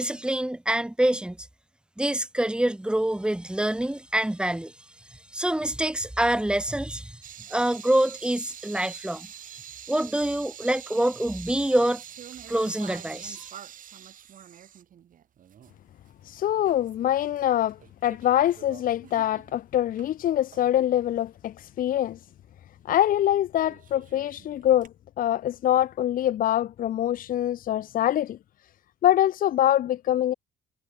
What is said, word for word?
discipline, and patience, these careers grow with learning and value. So mistakes are lessons. Uh, growth is lifelong. What do you like? What would be your Two American closing flags advice? against sparks. How much more American can you get? So, mine uh, advice is like that after reaching a certain level of experience, I realized that professional growth uh, is not only about promotions or salary, but also about becoming